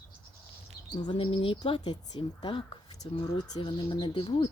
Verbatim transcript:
Вони мені і платять цим, так? В цьому році вони мене дивують.